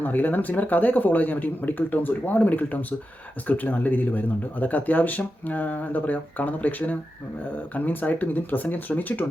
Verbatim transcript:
അറിയില്ല. എന്നാലും സിനിമയുടെ കഥയൊക്കെ ഫോളോ ചെയ്യാൻ പറ്റും. മെഡിക്കൽ ടേംസ്, ഒരുപാട് മെഡിക്കൽ ടേംസ് സ്ക്രിപ്റ്റിൽ നല്ല രീതിയിൽ വരുന്നുണ്ട്. അതൊക്കെ അത്യാവശ്യം എന്താ പറയുക, കാണുന്ന പ്രേക്ഷകന് കൺവിൻസ് ആയിട്ട് ഇതിന് പ്രസൻറ്റ് ചെയ്യാൻ ശ്രമിച്ചിട്ടുണ്ട്.